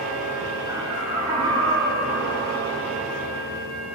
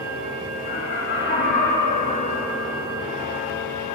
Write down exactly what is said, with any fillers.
(no speech)